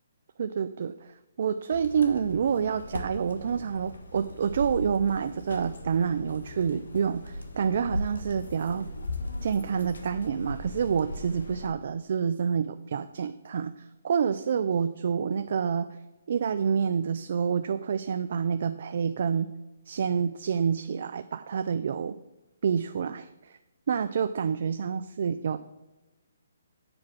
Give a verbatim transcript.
对对对，我最近如果要加油，我通常我我我就有买这个橄榄油去用，感觉好像是比较健康的概念嘛。可是我其实不晓得是不是真的有比较健康，或者是我煮那个意大利面的时候，我就会先把那个培根先煎起来，把它的油逼出来，那就感觉像是有